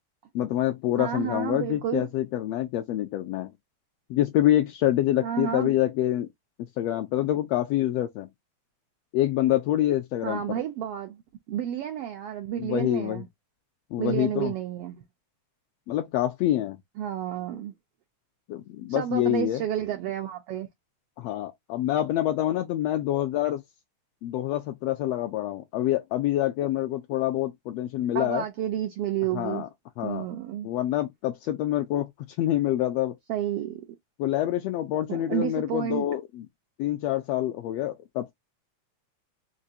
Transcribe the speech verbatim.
मैं तुम्हें पूरा हाँ हाँ समझाऊंगा कि बिल्कुल। कैसे करना है कैसे नहीं करना है, क्योंकि इस पे भी एक स्ट्रेटेजी हाँ लगती है तभी हाँ। जाके। इंस्टाग्राम पे तो देखो काफी यूजर्स हैं, एक बंदा थोड़ी है इंस्टाग्राम हाँ पर। भाई बहुत, बिलियन है यार, बिलियन वही है। वही वही बिलियन तो, भी नहीं है। मतलब काफी हैं। हाँ। तो बस सब यही अपना है। स्ट्रगल कर रहे हैं वहां पे। हाँ, अब मैं अपना बताऊँ ना, तो मैं दो हज़ार दो हज़ार सत्रह से लगा पड़ा हूँ, अभी अभी जाके मेरे को थोड़ा बहुत पोटेंशियल अब मिला है। आके रीच मिली होगी। हाँ हाँ, हम्म। वरना तब से तो मेरे को कुछ नहीं मिल रहा था। सही। कोलैबोरेशन अपॉर्चुनिटी तो मेरे को दो डिसअपॉइंट। तीन चार साल हो गया तब।